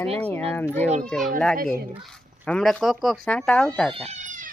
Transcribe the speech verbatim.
નહીં આમ જેવું તેવું લાગે. હમણાં કોક કોક સાંટા આવતા હતા